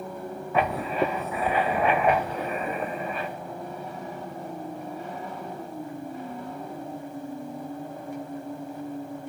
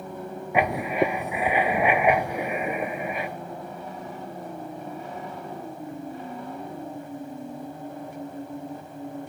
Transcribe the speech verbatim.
(no speech)